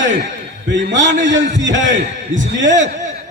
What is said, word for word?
बेईमान एजेंसी है, इसलिए